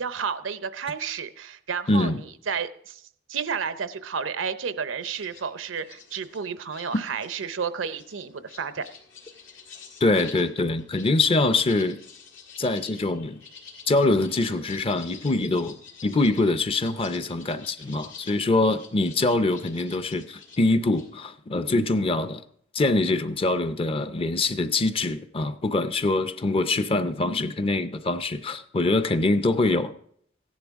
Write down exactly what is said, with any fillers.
较好的一个开始，然后你再接下来再去考虑，哎，这个人是否是止步于朋友，还是说可以进一步的发展？对对对，肯定是要是在这种交流的基础之上，一步一步一步一步的去深化这层感情嘛。所以说，你交流肯定都是第一步，呃，最重要的。建立这种交流的联系的机制啊，不管说通过吃饭的方式、看电影的方式，我觉得肯定都会有